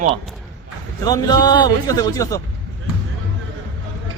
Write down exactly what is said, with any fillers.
죄송합니다. 못 찍었어요, 못 찍었어.